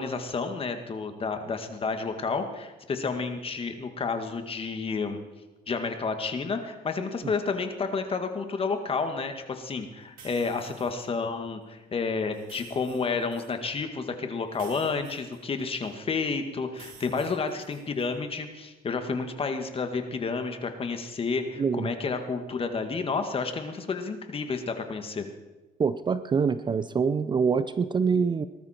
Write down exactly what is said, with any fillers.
valorização, né, do, da, da cidade local, especialmente no caso de, de América Latina, mas tem muitas coisas também que está conectado à cultura local, né, tipo assim, é, a situação é, de como eram os nativos daquele local antes, o que eles tinham feito. Tem vários lugares que tem pirâmide. Eu já fui em muitos países para ver pirâmide, para conhecer Legal. Como é que era a cultura dali. Nossa, eu acho que tem muitas coisas incríveis que dá para conhecer. Pô, que bacana, cara. Isso é um, é um ótimo também